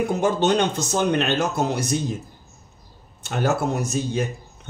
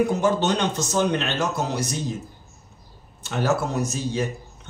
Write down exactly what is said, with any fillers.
ممكن برضه هنا انفصال من علاقة مؤذية، علاقة مؤذية.